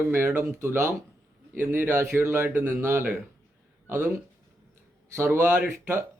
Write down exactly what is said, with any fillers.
മേടം, തുലാം എന്നീ രാശികളിലായിട്ട് നിന്നാൽ അതും സർവാരിഷ്ട